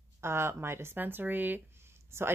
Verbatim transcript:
uh, my dispensary. So I